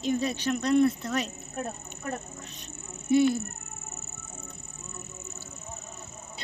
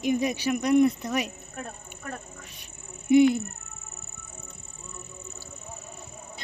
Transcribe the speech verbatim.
Infection पण नसतं होय. कडक कडक.